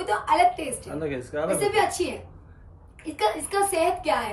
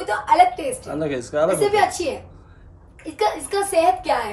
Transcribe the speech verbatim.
तो अलग टेस्ट है, अलग है इसका, वैसे भी अच्छी है। इसका इसका सेहत क्या है?